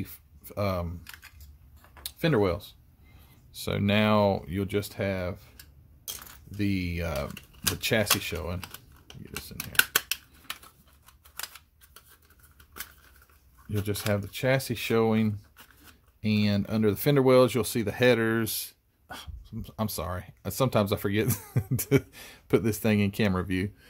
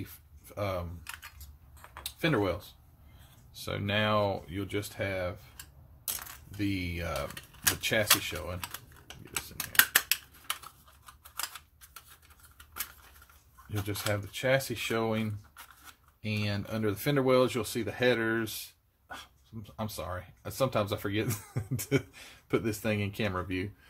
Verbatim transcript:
um, fender wells. So now you'll just have the uh, the chassis showing. Get this in here. You'll just have the chassis showing, and under the fender wells you'll see the headers. I'm sorry, sometimes I forget to put this thing in camera view.